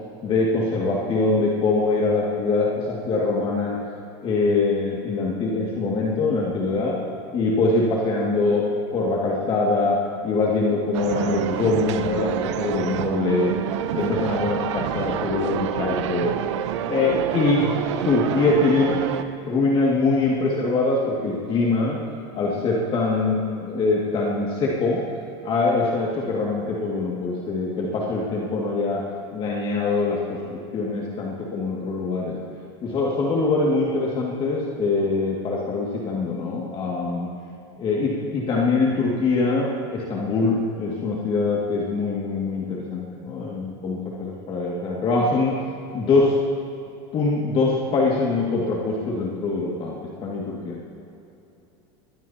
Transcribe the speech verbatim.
de conservación de cómo era la ciudad, esa ciudad romana eh, en, la en su momento, en la antigüedad, y puedes ir paseando por la calzada y vas viendo cómo eran los domos de personas de las casas eh, y Turquía tiene ruinas muy bien preservadas porque el clima, al ser tan, eh, tan seco, ha hecho que realmente pues, bueno, pues, eh, que el paso del tiempo no haya dañado las construcciones tanto como en otros lugares. Y son, son dos lugares muy interesantes eh, para estar visitando, ¿no? Um, eh, y, y también en Turquía, Estambul es una ciudad que es muy, muy, muy interesante, ¿no? Con muchas cosas para ver. Pero vamos, son dos, un, dos países muy contrapuestos dentro de Europa, España y Turquía.